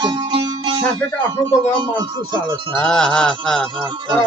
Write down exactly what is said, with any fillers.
সাথে আসল তো মাংস চাল আছে। হ্যাঁ হ্যাঁ হ্যাঁ হ্যাঁ।